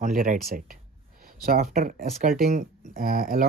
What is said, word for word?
only right side. So after sculpting uh, along